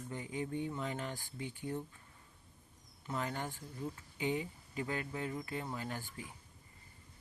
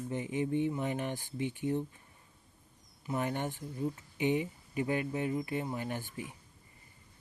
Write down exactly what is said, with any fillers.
by ab minus b cube minus root a divided by root a minus b.